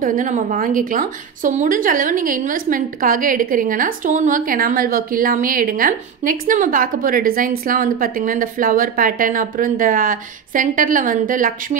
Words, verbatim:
வந்து நம்ம வாங்கிக்கலாம். ஸோ முடிஞ்ச அளவு நீங்கள் இன்வெஸ்ட்மெண்ட்டுக்காக எடுக்கிறீங்கன்னா ஸ்டோன் ஒர்க் எனாமல் ஒர்க் இல்லாமே எடுங்க. நெக்ஸ்ட் நம்ம பார்க்க போகிற டிசைன்ஸ்லாம் வந்து பார்த்திங்கன்னா இந்த ஃப்ளவர் பேட்டர்ன், அப்புறம் இந்த சென்டரில் வந்து லக்ஷ்மி